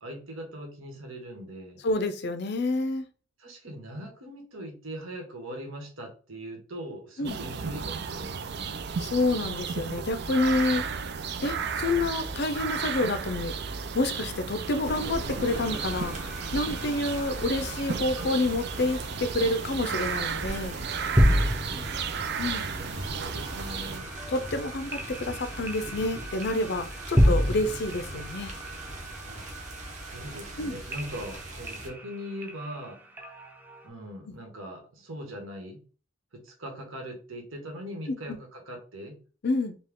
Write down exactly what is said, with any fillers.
相手方は気にされるんで。そうですよね。確かに長く見といて早く終わりましたっていうと、すごく一人だとそうなんですよね。逆に、え、そんな大変な作業だったのに、もしかしてとっても頑張ってくれたのかな、なんていう嬉しい方向に持っていってくれるかもしれないので、うん、とっても頑張ってくださったんですねってなれば、ちょっと嬉しいですよね。そうですね。うん。なんか、こう逆に言えば、うん、うん。なんかそうじゃない、ふつかかかるって言ってたのに、みっかようんうん。っかかかって、うん。